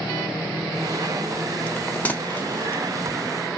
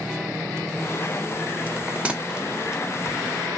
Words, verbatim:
(no speech)